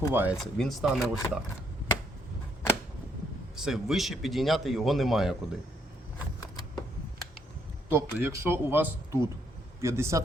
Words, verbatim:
ховається. Він стане ось так. Все, вище підійняти його немає куди. Тобто, якщо у вас тут п'ятдесят